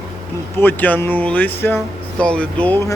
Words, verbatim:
потягнулися, стали довгими.